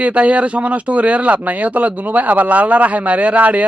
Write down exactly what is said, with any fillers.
তাই আর সময় নষ্ট করে আর লাভ নাই এতলা দুনো ভাই আবার লাল লারা হাই মারে আর